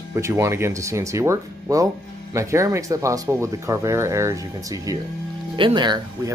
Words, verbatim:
but you want to get into C N C work? Well, Macera makes that possible with the Carvera Air, as you can see here. In there, we have